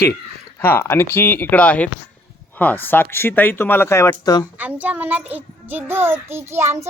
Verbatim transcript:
Okay हां आणखी इकडं आहेत हां साक्षीताई तुम्हाला काय वाटतं? आमच्या मनात एक जिद्द होती की आमचं